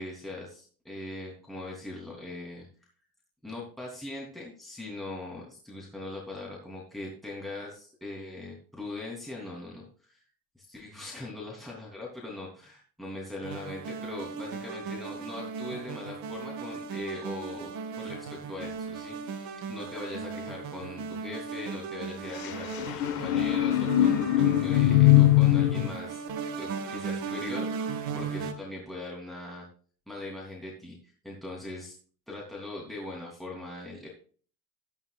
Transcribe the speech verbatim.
seas, eh, ¿cómo decirlo? Eh, no paciente, sino, estoy buscando la palabra, como que tengas eh, prudencia, no, no, no. Estoy buscando la palabra, pero no, no me sale a la mente, pero básicamente no, no actúes de mala forma con, eh, o con respecto a eso, ¿sí? No te vayas a quejar con tu jefe, no te vayas a ir a quejar con tus compañeros o con, con, eh, o con alguien más eh, que sea superior, porque eso también puede dar una mala imagen de ti. Entonces, trátalo de buena forma. eh,